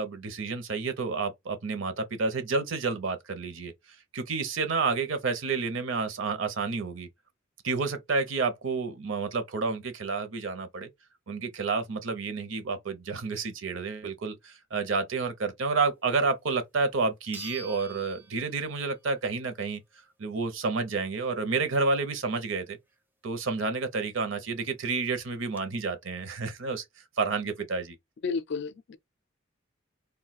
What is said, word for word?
अब डिसीज़न सही है तो आप अपने माता-पिता से जल्द से जल्द बात कर लीजिए। क्योंकि इससे ना आगे का फैसले लेने में आसा आसानी होगी, कि हो सकता है कि आपको म मतलब थोड़ा उनके खिलाफ भी जाना पड़े। उनके खिलाफ मतलब ये नहीं कि आप जंग सी छेड़ रहे हैं, बिल्कुल अ, जाते हैं और करते हैं और आप अगर आपको लगता है तो आप कीजिए और धीरे-धीरे मुझे लगता है कहीं न कहीं वो समझ जाएँगे और मेरे घरवाले भी समझ गए थे, तो समझाने का तरीका आना चाहिए। देखिए थ्री इडियट्स में भी मान ही जाते हैं, है ना? उस फरहान के पिताजी। बिल्कुल।